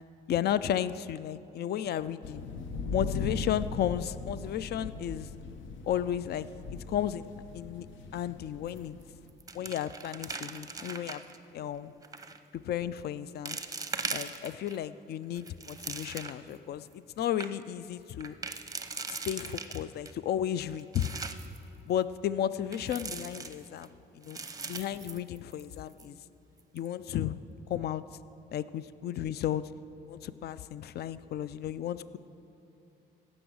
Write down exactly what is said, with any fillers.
you're now trying to, like, you know, when you are reading, motivation comes motivation is always like, it comes in, in handy when it's when you are planning to read, maybe when you are um, preparing for exams. Like, I feel like you need motivation as well, because it's not really easy to stay focused, like to always read. But the motivation behind the exam, you know, behind reading for exam is, you want to come out like with good results, you want to pass in flying colors, you know, you want good